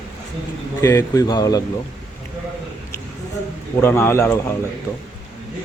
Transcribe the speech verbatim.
খেয়ে খুবই ভালো লাগলো, ওরা না হলে আরও ভালো লাগতো।